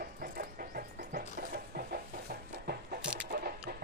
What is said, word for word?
(no speech)